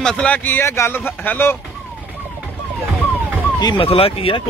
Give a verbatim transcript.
मसला की है गल हेलो की मसला की है